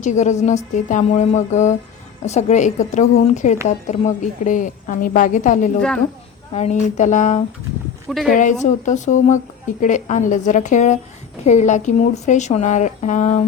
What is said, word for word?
ची गरज नसते, त्यामुळे मग सगळे एकत्र होऊन खेळतात. तर मग इकडे आम्ही बागेत आलेलो होतो आणि त्याला कुठे खेळायचं होतं, सो मग इकडे आणलं. जरा खेळ खेळला की मूड फ्रेश होणार.